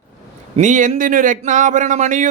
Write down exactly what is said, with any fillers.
നീ എന്തിനു രത്നാഭരണം അണിയുന്നു?